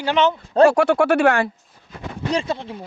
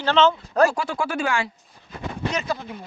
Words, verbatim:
না নাও কত কত দিবেন এর কত দিমু